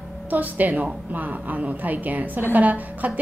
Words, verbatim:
としての、まあ、あの体験、それから家庭